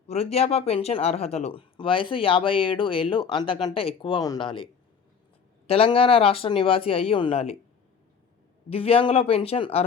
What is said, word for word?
వృద్ధాప్య పెన్షన్ అర్హతలు వయసు యాభై ఏడు ఏళ్ళు అంతకంటే ఎక్కువ ఉండాలి. తెలంగాణ రాష్ట్ర నివాసి అయ్యి ఉండాలి. దివ్యాంగుల పెన్షన్